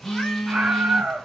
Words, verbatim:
(no speech)